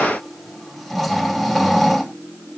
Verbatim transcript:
(no speech)